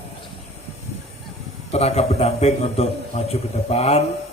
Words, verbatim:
tenaga pendamping untuk maju ke depan.